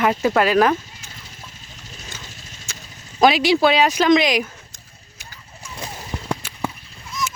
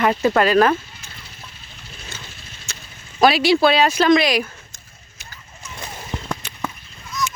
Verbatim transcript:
হাঁটতে পারে না। অনেকদিন পরে আসলাম রে।